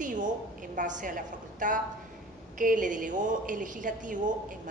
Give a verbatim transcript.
en base a la facultad que le delegó el legislativo en